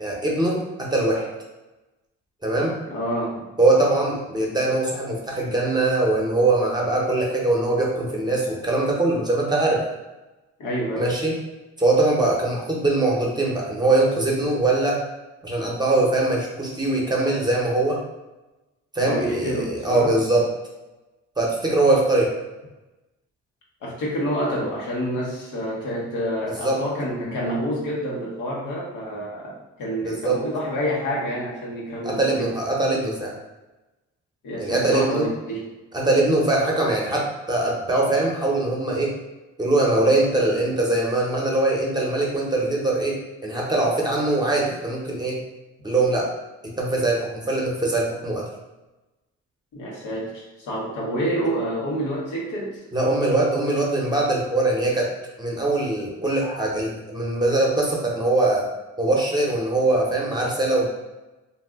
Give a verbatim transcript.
آه، ابنه قتل واحد. تمام. اه. هو طبعا بيدعي ان هو صاحب مفتاح الجنه، وان هو معاه بقى كل حاجه، وان هو بيحكم في الناس والكلام ده كله زي ما انت عارف. ايوه ايوه. ماشي. فهو طبعا بقى كان محطوط بين معضلتين بقى، ان هو ينقذ ابنه ولا عشان اتباعه فاهم ما يشكوش فيه ويكمل زي ما هو فاهم. اه يقتله اه آه، صح. بالظبط. فتفتكر هو يختار ايه؟ افتكر ان هو قتله عشان الناس ت... ت... اصل هو بالظبط. كان كان مهووس جدا بالحوار ده، فكان كان ممكن بالظبط. يضحي باي حاجه يعني عشان قتل يكمل ابنه، بيته. قتل ابنه فعلا. يا يعني قتل ساتر يا رب. ابنه. دي قتل ابنه فحكم، يعني حتى اتباعه فاهم حاولوا ان هم ايه، يقولوا يا مولاي انت ال- انت زي ما المعنى اللي هو ايه، انت الملك وانت اللي تقدر ايه، يعني حتى لو عفيت عنه عادي احنا ممكن ايه. قال لهم لا، يتنفذ عليه الحكم، فاللي نفذ عليه الحكم وقتل. يا ساتر صعب. طب وايه آه، ام الواد سكتت؟ لا، ام الواد ام الواد من بعد الحوار، يعني هي كانت من اول كل حاجه، من بدايه القصه بتاعت ان هو مبشر وان هو فاهم معاه رساله